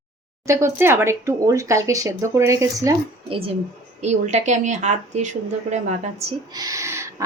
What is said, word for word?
করতে করতে আবার একটু ওল কালকে সেদ্ধ করে রেখেছিলাম, এই যে এই ওলটাকে আমি হাত দিয়ে সুন্দর করে মাখাচ্ছি।